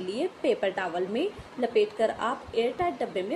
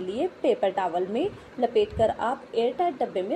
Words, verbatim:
लिए paper towel में लपेटकर आप एयरटाइट डब्बे में